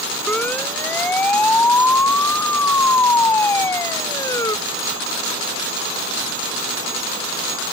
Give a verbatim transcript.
(no speech)